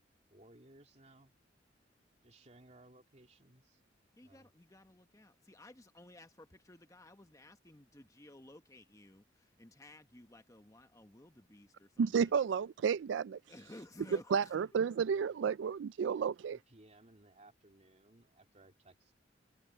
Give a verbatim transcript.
four years now, just sharing our locations. Yeah, you um, gotta you gotta look out. See, I just only asked for a picture of the guy. I wasn't asking to geolocate you and tag you like a a wildebeest or something. Geolocate? God, like, the flat earthers in here? Like, what geolocate? four p m in the afternoon after I text